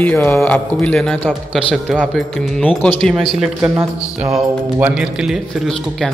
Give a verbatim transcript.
आपको भी लेना है तो आप कर सकते हो। आप एक नो कॉस्ट ई एम आई सिलेक्ट करना वन ईयर के लिए, फिर उसको कैंसिल